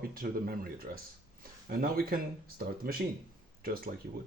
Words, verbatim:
to the memory address. And now we can start the machine, just like you would.